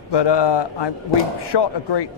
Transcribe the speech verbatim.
But uh, I, we shot a great